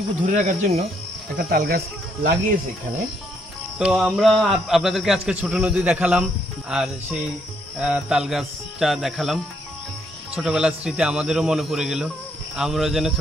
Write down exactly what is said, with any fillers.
ধরে রাখার জন্য একটা তাল গাছ লাগিয়েছে এখানে। তো আমরা আপনাদেরকে আজকে ছোট নদী দেখালাম আর সেই তাল গাছটা দেখালাম। ছোটবেলার স্মৃতি আমাদেরও মনে পড়ে গেল, আমরাও যেন